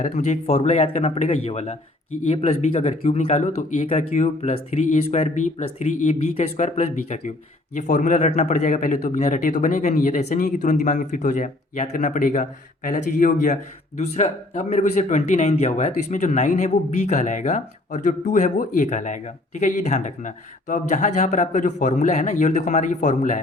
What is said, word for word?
तो मुझे एक फॉर्मूला याद करना पड़ेगा ये वाला कि ए प्लस बी का अगर क्यूब निकालो तो ए का cube plus three A square B plus three A B का स्क्वायर प्लस बी का क्यूब। ये फॉर्मूला रटना पड़ जाएगा पहले, तो बिना रटे तो बनेगा नहीं। है तो ऐसा नहीं है कि तुरंत दिमाग में फिट हो जाए, याद करना पड़ेगा। पहला चीज़ ये हो गया। दूसरा, अब मेरे को इसे ट्वेंटी नाइन दिया हुआ है तो इसमें जो नाइन है वो बी कहलाएगा और जो टू है वो ए कहलाएगा। ठीक है, ये ध्यान रखना। तो अब जहाँ जहाँ पर आपका जो फॉर्मूला है ना, ये देखो हमारा ये फॉर्मूला है,